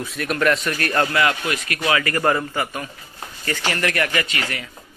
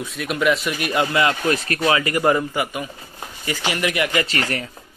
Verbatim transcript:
दूसरी कंप्रेसर की। अब मैं आपको इसकी क्वालिटी के बारे में बताता हूँ कि इसके अंदर क्या क्या चीज़ें हैं।